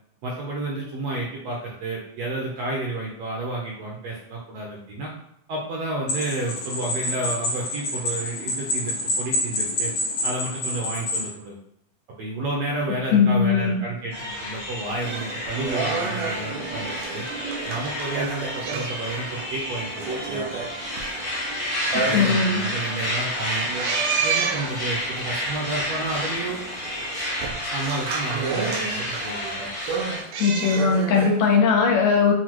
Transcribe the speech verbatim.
மத்தபடி வந்து சும்மா எட்டி பார்க்கிறது, ஏதாவது காய்கறி வாங்கிட்டு வா, அத வாங்கிட்டு வான்னு பேசலாம் கூடாது அப்டின்னா, அப்பதான் வந்து சொல்லுவாங்க, "இந்த அங்க டீ போடு இது தீர்ந்துருச்சு, பொடி தீர்ந்துருச்சு. அத மட்டும் கொஞ்சம் வாங்கிட்டு வந்து குடு." அப்ப இவ்ளோ நேரம் வேல இருக்கா, வேல இருக்கான்னு கேட்டுட்டு இருந்தப்போ, வாய மூடிட்டு கல்லூரி வாசல்ல போய் வந்து உட்கார்ந்துட்டு, நமக்கு ஒரு எண்ணம் தோணும், "எனக்கு ஒரு கேக் வாங்கி குடு" அப்டின்னு. என்ன பண்றது? கொஞ்சம் கஷ்டமா தான் இருக்கும். ஆனா அதுலயும் சமாளிச்சு நிச்சயமா. கண்டிப்பா. ஏன்னா, அ